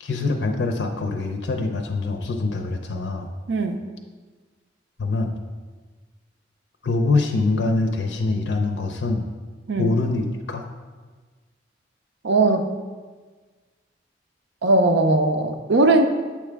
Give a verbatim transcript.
기술의 발달에서 아까 우리가 일자리가 점점 없어진다 그랬잖아. 응. 그러면 로봇이 인간을 대신해 일하는 것은 응. 옳은 일일까? 어, 어, 옳은